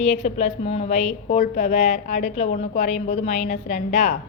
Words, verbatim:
X plus மூணு Y whole power அடுக்கில் ஒன்று குறையும் போது மைனஸ் ரெண்டா